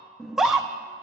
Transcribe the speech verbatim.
(no speech)